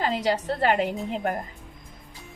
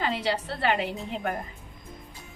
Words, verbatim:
आणि जास्त जाडही नाही. हे बघा